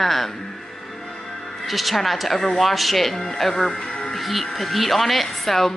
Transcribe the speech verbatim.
Um, just try not to overwash it and overheat, put heat on it. So